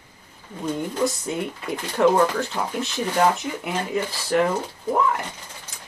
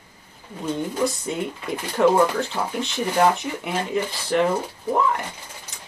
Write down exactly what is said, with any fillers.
we will see if your coworker is talking shit about you, and if so, why.